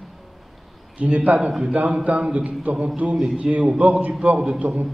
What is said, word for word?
qui n'est pas donc le downtown de Toronto, mais qui est au bord du port de Toronto,